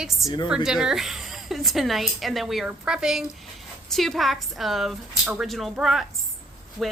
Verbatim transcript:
You know, for dinner tonight, and then we are prepping two packs of original brats